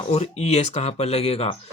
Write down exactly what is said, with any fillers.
और E S कहाँ पर लगेगा।